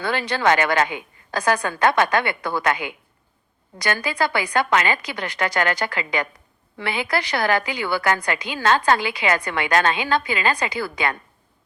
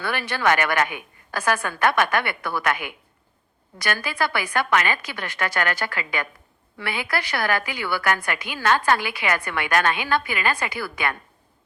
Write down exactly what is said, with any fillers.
मनोरंजन वाऱ्यावर आहे, असा संताप आता व्यक्त होत आहे. जनतेचा पैसा पाण्यात की भ्रष्टाचाराच्या खड्ड्यात? मेहकर शहरातील युवकांसाठी ना चांगले खेळाचे मैदान आहे ना फिरण्यासाठी उद्यान.